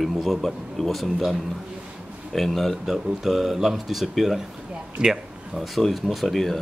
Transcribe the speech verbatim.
removal, but it wasn't done, and uh, the, the lumps disappear, right? Yeah. Yeah. Uh, so it's most likely. Uh,